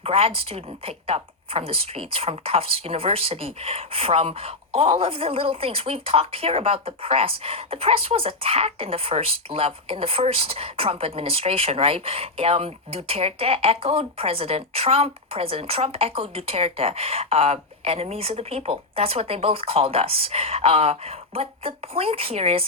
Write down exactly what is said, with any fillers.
grad student picked up from the streets, from Tufts University, from all of the little things. We've talked here about the press. The press was attacked in the first level, in the first Trump administration, right? Um, Duterte echoed President Trump. President Trump echoed Duterte. Uh, enemies of the people. That's what they both called us. Uh, but the point here is